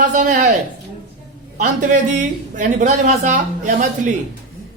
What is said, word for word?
भाषा में है अंतवेदी यानी ब्रज भाषा या मैथिली।